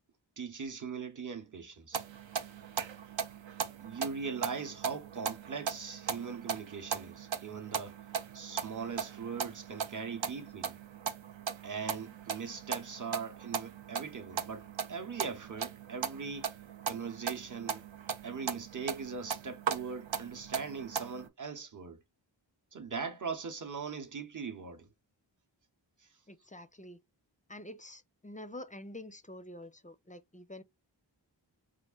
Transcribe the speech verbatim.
teaches humility and patience. You realize how complex human communication is. Even the smallest words can carry deep meaning, and missteps are inevitable. But every effort, every conversation, every mistake is a step toward understanding someone else's world. So that process alone is deeply rewarding. Exactly. And it's never ending story also. Like even